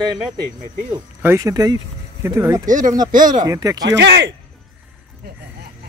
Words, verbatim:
Você mete, metido? Aí, sente aí. Sente aí. Uma pedra, uma pedra. Sente aqui, ó.